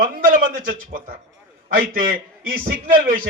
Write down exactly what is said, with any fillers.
వందల మంది చచ్చిపోతారు. అయితే ఈ సిగ్నల్ వేసే